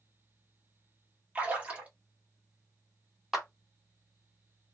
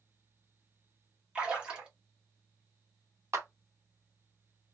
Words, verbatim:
(no speech)